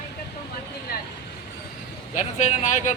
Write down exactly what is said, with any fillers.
జనసేన నాయకత్వం